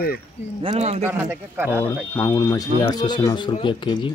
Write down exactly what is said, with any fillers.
और मांगुर मछली आठ सौ से नौ सौ रुपया के जी।